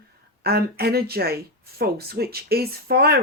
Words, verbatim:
um, energy force, which is fire